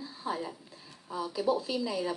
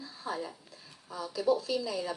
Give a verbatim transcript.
Hỏi là uh, cái bộ phim này là